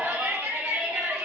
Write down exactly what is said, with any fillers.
(no speech)